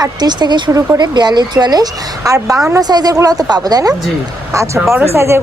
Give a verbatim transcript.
আটত্রিশ থেকে শুরু করে বিয়াল্লিশ চুয়াল্লিশ আর বাহান্ন সাইজের গুলো তো পাবো তাই না? জি। আচ্ছা বড় সাইজের